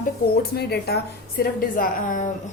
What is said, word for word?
पे कोट्स में डाटा सिर्फ